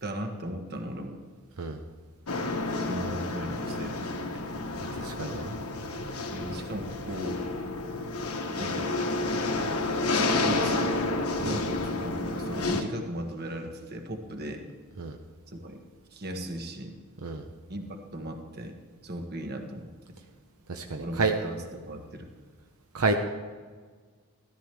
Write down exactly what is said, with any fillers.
だなって思ったの俺も。うん。確かに。しかもこう。ポップで、うん、すごい聴きやすいし、うん、インパクトもあってすごくいいなと思って。確かに。かい。帰